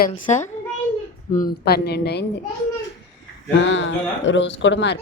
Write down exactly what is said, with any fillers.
తెలుసా? పన్నెండు అయింది. రోజు కూడా మార్కెట్